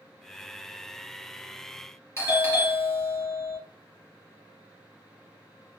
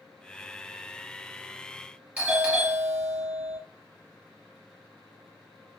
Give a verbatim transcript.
(no speech)